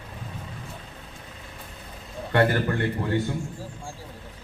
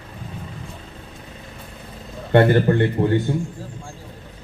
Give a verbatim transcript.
കാഞ്ഞിരപ്പള്ളി പോലീസും